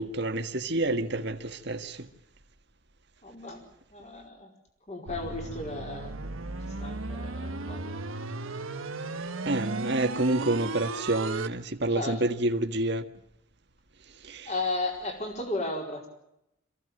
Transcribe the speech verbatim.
Tutto, l'anestesia e l'intervento stesso. Vabbè, eh, comunque è un rischio che ci sta anche quando... Eh, è comunque un'operazione, si parla sempre di Certo. chirurgia. Eh, e quanto dura l'opera?